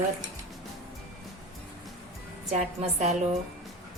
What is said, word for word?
ચાટ મસાલો,